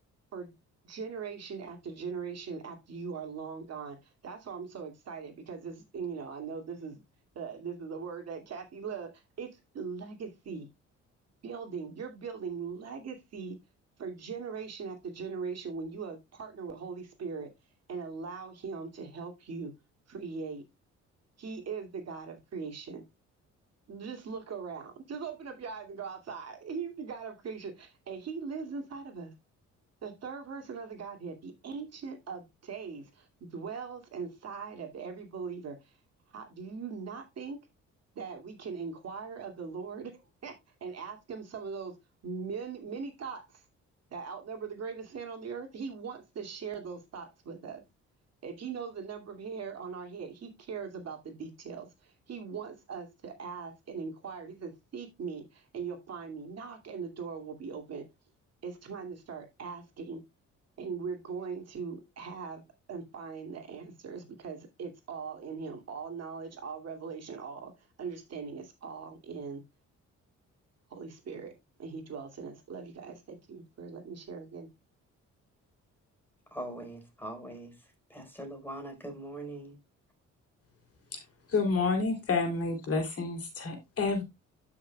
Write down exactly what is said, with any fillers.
for generation after generation after you are long gone. That's why I'm so excited, because it's, you know, I know this is uh, this is a word that Kathy loves. It's legacy building. You're building legacy for generation after generation when you partner with Holy Spirit and allow him to help you create. He is the God of creation. Just look around. Just open up your eyes and go outside. He's the God of creation, and he lives inside of us. The third person of the Godhead, the Ancient of Days, dwells inside of every believer. How, do you not think that we can inquire of the Lord and ask him some of those many, many thoughts that outnumber the greatest sin on the earth? He wants to share those thoughts with us. If he knows the number of hair on our head, he cares about the details. He wants us to ask and inquire. He says, seek me and you'll find me. Knock and the door will be open. It's time to start asking, and we're going to have and find the answers, because it's all in him. All knowledge, all revelation, all understanding is all in Holy Spirit, and he dwells in us. Love you guys. Thank you for letting me share again. Always, always. Pastor Luana, good morning. Good morning, family. Blessings to everyone.